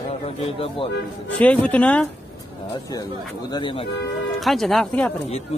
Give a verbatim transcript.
Suyak butuni? Ha, suyak butuni. Ular yemagan. Qancha narxni gapiring?